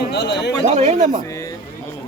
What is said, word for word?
ఏంటమ్మా